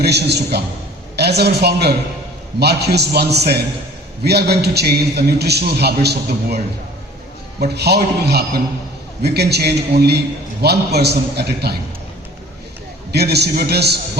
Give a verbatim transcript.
generations to come. As our founder, Marcuse once said, we are going to change the nutritional habits of the world. But how it will happen, we can change only one person at a time. Dear distributors,